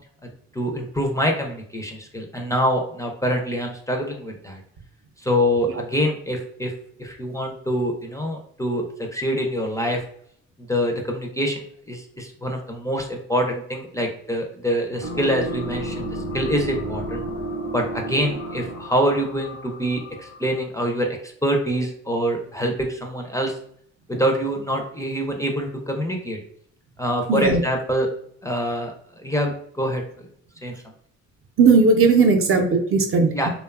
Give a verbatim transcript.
uh, to improve my communication skill, and now now currently I'm struggling with that. So again, if if if you want to, you know, to succeed in your life, the the communication is is one of the most important thing. Like the the, the skill, as we mentioned, the skill is important, but again, if how are you going to be explaining or your expertise or helping someone else without you not even able to communicate? Uh, for Yeah. example, uh, yeah, go ahead, saying something. No, you were giving an example. Please Yeah, continue.